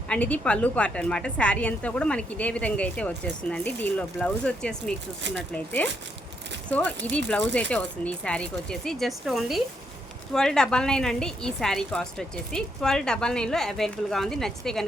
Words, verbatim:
And ఇది పళ్ళు part అనమాట. శారీ అంతా కూడా మనకి ఇదే విధంగా అయితే వచ్చేస్తుందండి. దీనిలో బ్లౌజ్ వచ్చేసి మీకు చూసుకున్నట్లయితే సో ఇది బ్లౌజ్ అయితే వస్తుంది ఈ శారీకి వచ్చేసి. Just only twelve double nine అండి ఈ శారీ కాస్ట్ వచ్చేసి. ట్వెల్వ్ డబల్ నైన్లో అవైలబుల్గా ఉంది. నచ్చితే కనుక